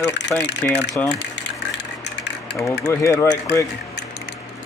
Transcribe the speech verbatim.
paint can some. And we'll go ahead right quick